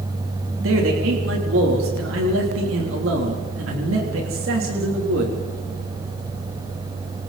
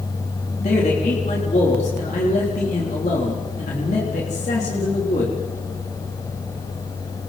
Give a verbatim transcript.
There they ate like wolves, and I left the inn alone, and I met Excess was in the wood.